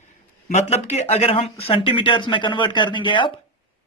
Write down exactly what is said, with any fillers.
मतलब कि अगर हम सेंटीमीटर्स में कन्वर्ट कर देंगे अब